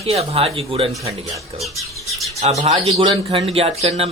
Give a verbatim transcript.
कि अभाज्य गुणनखंड ज्ञात करो। अभाज्य गुणनखंड ज्ञात करना